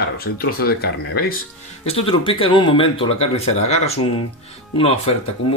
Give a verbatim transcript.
Fijaros, el trozo de carne, ¿veis? Esto te lo pica en un momento la carnicera. Agarras un, una oferta como